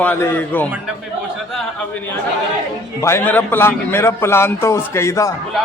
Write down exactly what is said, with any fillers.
वालेकुम। मंडप में पूछ रहा था, अब नहीं भाई मेरा प्लान मेरा प्लान तो उसका ही था।